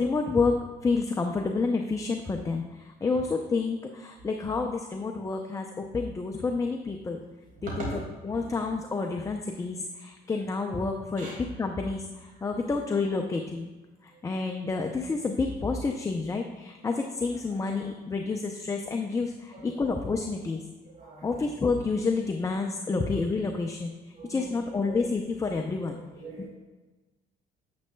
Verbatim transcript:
remote work feels comfortable and efficient for them. I also think like how this remote work has opened doors for many people. People from small towns or different cities can now work for big companies uh, without relocating. And uh, this is a big positive change, right? As it saves money, reduces stress, and gives equal opportunities. Office work usually demands loca- relocation, which is not always easy for everyone.